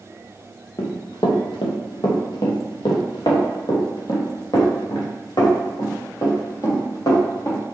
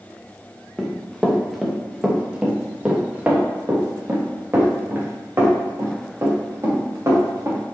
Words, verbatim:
(no speech)